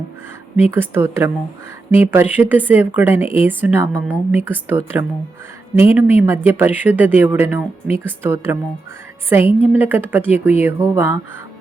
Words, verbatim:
మీకు స్తోత్రము. నీ పరిశుద్ధ సేవకుడైన యేసునామము మీకు స్తోత్రము. నేను మీ మధ్య పరిశుద్ధ దేవుడను, మీకు స్తోత్రము. సైన్యములకు అధిపతియగు యెహోవా